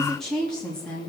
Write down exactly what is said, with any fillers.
Has it changed since then?